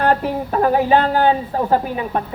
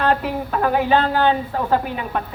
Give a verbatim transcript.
ating pangangailangan sa usapin ng pagkain.